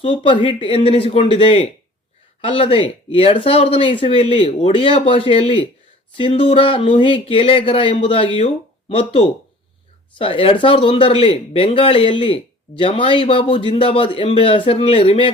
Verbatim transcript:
Super hit ಎಂದೆನಿಸಿಕೊಂಡಿದೆ. ಅಲ್ಲದೆ ಎರಡ್ ಸಾವಿರದನೇ ಇಸವಿಯಲ್ಲಿ ಒಡಿಯಾ ಭಾಷೆಯಲ್ಲಿ ಸಿಂಧೂರ ನುಹಿ ಕೇಲೇಗರ ಎಂಬುದಾಗಿಯೂ ಮತ್ತು ಎರಡ್ ಸಾವಿರದ ಒಂದರಲ್ಲಿ ಬೆಂಗಾಳಿಯಲ್ಲಿ ಜಮಾಯಿ ಬಾಬು ಜಿಂದಾಬಾದ್ ಎಂಬ ಹೆಸರಿನಲ್ಲಿ ರಿಮೇಕ್